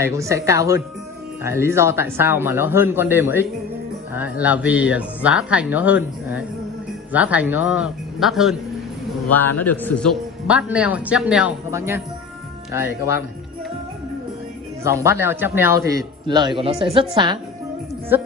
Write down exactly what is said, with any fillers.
này cũng sẽ cao hơn. Đấy, lý do tại sao mà nó hơn con D M X đấy, là vì giá thành nó hơn. Đấy, giá thành nó đắt hơn và nó được sử dụng bát neo chép neo các bác nhé. Đây các bác này, dòng bát neo chép neo thì lời của nó sẽ rất sáng, rất